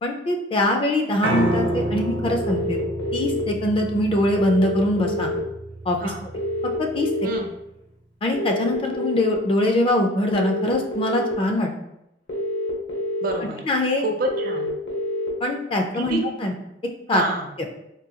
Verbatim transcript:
पण ते त्यावेळी दहा मिनिटाचे आणि मी खरं सांगते तीस सेकंद तुम्ही डोळे बंद करून बसा हां. ऑफिसमध्ये. फक्त तीस सेकंद हं. आणि त्याच्यानंतर तुम्ही डे डोळे जेव्हा उघडता ना, खरंच तुम्हाला छान वाटतं. बरोबर. कठीण आहे, खूपच छान. पण त्याचं किती म्हणतात ना, एक हां. सातत्य